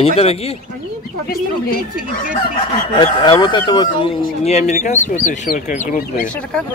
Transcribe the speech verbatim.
Они дорогие? Они по двести рублей. А вот это вот не американские, вот эти широкогрудные?